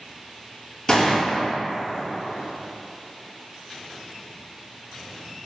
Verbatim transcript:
(no speech)